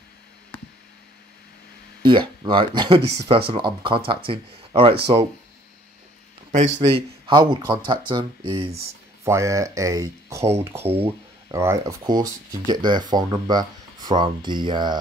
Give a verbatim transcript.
Yeah, right. This is the person I'm contacting. All right, so basically how I would contact them is via a cold call. All right, of course, you can get their phone number from the... Uh,